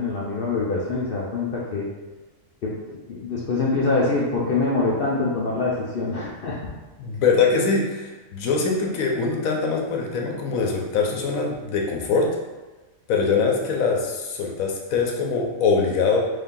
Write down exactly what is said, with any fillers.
en la misma vibración y se da cuenta que, que después empieza a decir, ¿por qué me demoré tanto en tomar la decisión? ¿Verdad que sí? Yo siento que uno trata más por el tema como de soltar su zona de confort, pero ya una vez que las soltaste es como obligado